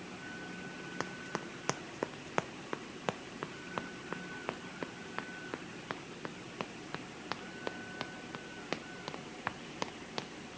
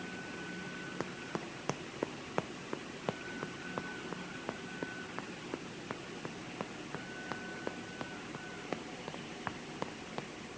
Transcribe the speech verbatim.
(no speech)